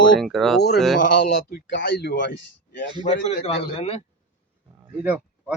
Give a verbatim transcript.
coding করা আছে ওরে মাওলা তুই কাইলো আইস একবার করে ভালো জান না এই দাও